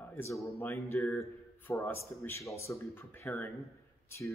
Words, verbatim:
uh, is a reminder for us that we should also be preparing